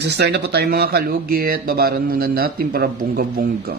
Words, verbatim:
Start na po tayo mga kalugit. Babaran muna natin para bongga-bongga.